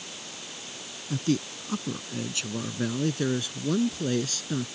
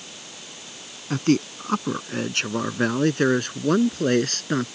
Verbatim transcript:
At the upper edge of our valley, there is one place not